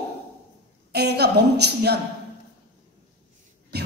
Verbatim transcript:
애가 멈추면